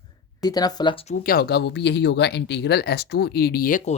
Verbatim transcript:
इसी तरह flux to क्या होगा, वो भी यही होगा, integral S to E D A cos